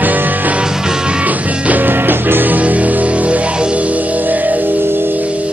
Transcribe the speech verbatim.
(no speech)